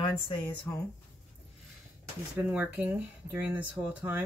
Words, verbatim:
Beyonce is home. He's been working during this whole time.